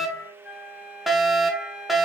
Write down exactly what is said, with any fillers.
(no speech)